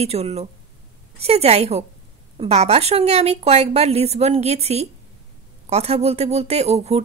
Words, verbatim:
চলল। সে যাই হোক, বাবার সঙ্গে আমি কয়েকবার লিসবন গেছি। কথা বলতে বলতে ও ঘুরতে